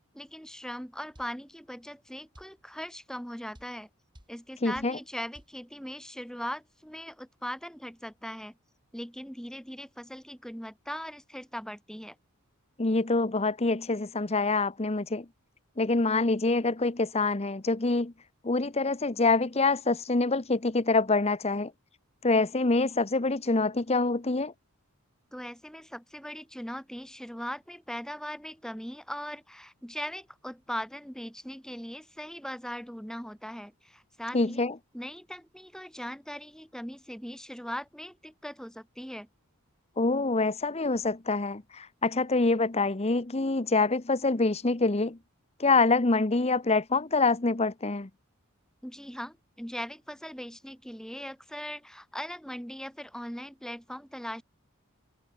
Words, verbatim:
लेकिन श्रम और पानी की बचत से कुल खर्च कम हो जाता है। इसके ठीक साथ है। ही जैविक खेती में शुरुआत में उत्पादन घट सकता है, लेकिन धीरे-धीरे फसल की गुणवत्ता और स्थिरता बढ़ती है। ये तो बहुत ही अच्छे से समझाया आपने मुझे। लेकिन मान लीजिए अगर कोई किसान है जो कि पूरी तरह से जैविक या सस्टेनेबल खेती की तरफ बढ़ना चाहे, तो ऐसे में सबसे बड़ी चुनौती क्या होती है? तो ऐसे में सबसे बड़ी चुनौती शुरुआत में पैदावार में कमी और जैविक उत्पादन बेचने के लिए सही बाजार ढूंढना होता है। साथ ठीक ही है। नई तकनीक और जानकारी की कमी से भी शुरुआत में दिक्कत हो सकती है। ओह! ऐसा भी हो सकता है। अच्छा तो ये बताइए कि जैविक फसल बेचने के लिए क्या अलग मंडी या प्लेटफ़ॉर्म तलाशने पड़ते हैं? जी हाँ, जैविक फसल बेचने के लिए अक्सर अलग मंडी या फिर ऑनलाइन प्लेटफॉर्म तलाश